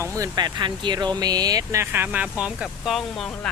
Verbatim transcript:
สองหมื่นแปดพัน กิโลเมตรนะคะมาพร้อมกับกล้องมองหลัง